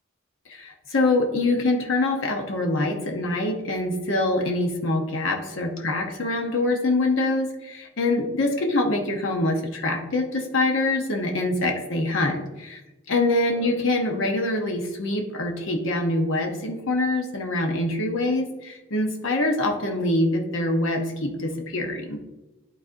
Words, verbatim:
So you can turn off outdoor lights at night and seal any small gaps or cracks around doors and windows. And this can help make your home less attractive to spiders and the insects they hunt. And then you can regularly sweep or take down new webs in corners and around entryways. And spiders often leave if their webs keep disappearing.